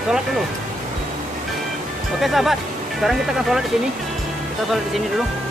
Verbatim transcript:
Sholat dulu. Oke sahabat, sekarang kita akan sholat di sini. Kita sholat di sini dulu.